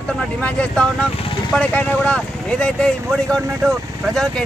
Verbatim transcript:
Demand చేస్తా ఉన్నాం. ఇప్పటికైనా కూడా ఏదైతే ఈ మోడీ గవర్నమెంట్ ప్రజలకు